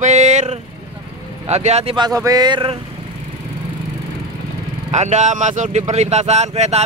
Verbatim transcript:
sopir. Hati-hati Pak sopir. Anda masuk di perlintasan kereta